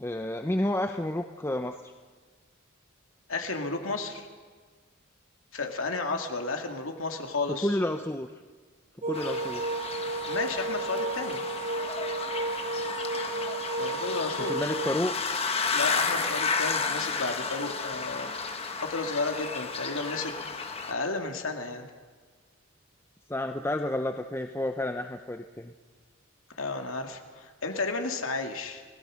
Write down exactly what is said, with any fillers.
آه، مين هو آخر ملوك مصر؟ اخر ملوك مصر؟ ف- في انهي عصر؟ ولا اخر ملوك مصر في كل خالص؟ العصور. في كل العصور. ماشي، احمد فؤاد الثاني. كل لكن العصور. الملك فاروق. لا، احمد فؤاد الثاني مسك بعد فاروق آه، فترة صغيرة جدا، تقريبا مسك اقل من سنة يعني. بس أنا كنت عايز أغلطك، هي هو فعلا أحمد فؤاد التاني. اه انا عارف. ام تقريبا لسه عايش.